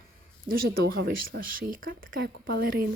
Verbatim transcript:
Дуже довга вийшла шийка, така як у балерин.